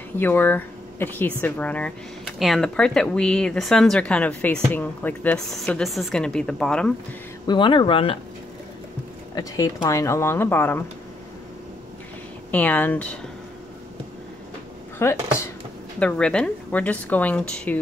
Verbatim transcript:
your adhesive runner. And the part that we, the suns are kind of facing like this, so this is going to be the bottom. We want to run a tape line along the bottom and put the ribbon, we're just going to